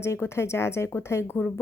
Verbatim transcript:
যে কোথায় যাওয়া যায়, কোথায় ঘুরবো।